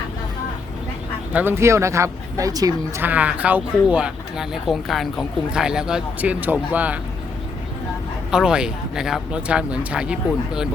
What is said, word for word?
นักท่องเที่ยวนะครับได้ชิมชาข้าวคั่วงานในโครงการของกรุงไทยแล้วก็ชื่นชมว่าอร่อยนะครับรสชาติเหมือนชาญี่ปุ่นเปิด